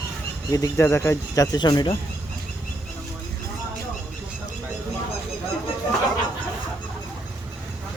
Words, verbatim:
এদিক দিয়ে দেখা যাচ্ছে সামনেটা।